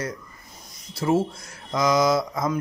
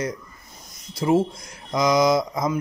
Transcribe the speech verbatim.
through हम